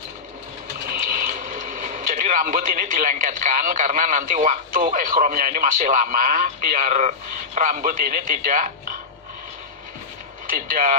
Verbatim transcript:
Jadi rambut ini dilengketkan karena nanti waktu ihromnya ini masih lama, biar rambut ini tidak tidak